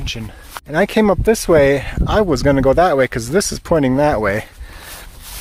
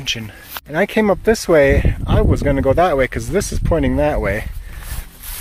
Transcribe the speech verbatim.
And I came up this way. I was going to go that way because this is pointing that way.